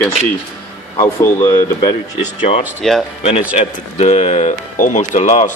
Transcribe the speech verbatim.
You can see how full the, the battery is charged. Yeah. When it's at the almost the last